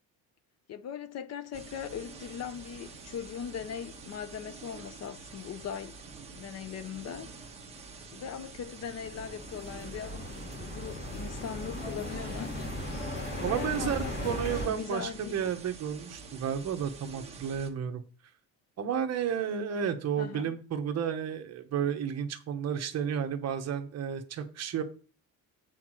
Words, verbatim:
Ya böyle tekrar tekrar ölüp dirilen bir çocuğun deney malzemesi olması aslında uzay deneylerinde. Ve ama kötü deneyler yapıyorlar. Yani bir an bu insanlığı kullanıyorlar. Ona benzer bir konuyu ben başka bir yerde görmüştüm galiba da tam hatırlayamıyorum. Ama hani e, evet Hı o hı. bilim kurguda hani böyle ilginç konular işleniyor. Hani bazen e, çakışıyor.